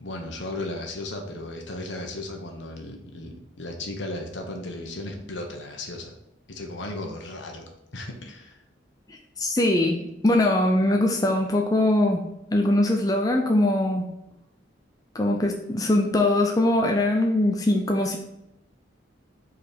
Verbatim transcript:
Bueno, yo abro la gaseosa, pero esta vez la gaseosa cuando el- la chica la destapa en televisión explota la gaseosa. Viste, como algo raro. Sí, bueno, a mí me gustaba un poco algunos eslogan como, como que son todos como, eran, sí, como si